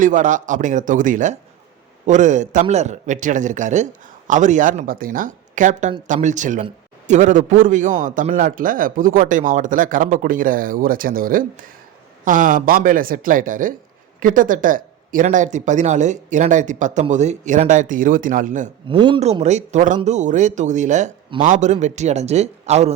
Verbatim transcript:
புலிவாடா அப்படிங்கிற தொகுதியில் ஒரு தமிழர் வெற்றி அடைஞ்சிருக்காரு. அவர் யாருன்னு பார்த்தீங்கன்னா கேப்டன் தமிழ்ச்செல்வன். இவரது பூர்வீகம் தமிழ்நாட்டில் புதுக்கோட்டை மாவட்டத்தில் கரம்பக்குடிங்கிற ஊரை சேர்ந்தவர். பாம்பேயில் செட்டில் ஆகிட்டார். கிட்டத்தட்ட இரண்டாயிரத்தி பதினாலு இரண்டாயிரத்தி பத்தொம்போது இரண்டாயிரத்தி இருபத்தி நாலுன்னு மூன்று முறை தொடர்ந்து ஒரே தொகுதியில் மாபெரும் வெற்றி அடைஞ்சு அவர்